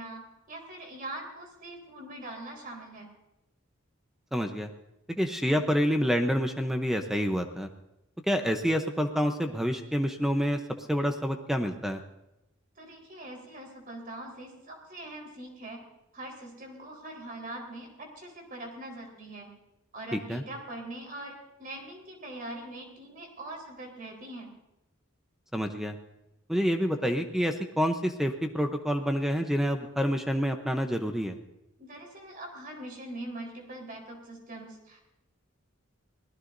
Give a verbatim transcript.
या फिर याद को सेफ मोड में डालना शामिल है। समझ गया। देखिए, शिया बरेली लैंडर मिशन में भी ऐसा ही हुआ था। तो क्या ऐसी असफलताओं से भविष्य के मिशनों में सबसे बड़ा सबक क्या मिलता है? तो देखिए, ऐसी असफलताओं से सबसे अहम सीख है हर सिस्टम को हर हालात में अच्छे से परखना जरूरी है। और अब ठीक है, डेटा पढ़ने और लैंडिंग की तैयारी में टीमें और सतर्क रहती हैं। समझ गया। मुझे ये भी बताइए कि ऐसी कौन-सी सेफ्टी प्रोटोकॉल बन गए हैं जिन्हें अब हर मिशन में अपनाना ज़रूरी है? दरअसल अब हर मिशन में मल्टीपल बैकअप सिस्टम्स